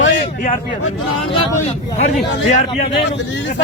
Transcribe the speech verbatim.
ਹਜ਼ਾਰ ਰੁਪਇਆ ਹਰ ਜੀ ਹਜ਼ਾਰ ਰੁਪਇਆ ਦੇ